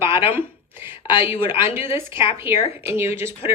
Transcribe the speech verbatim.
bottom, uh, you would undo this cap here and you would just put it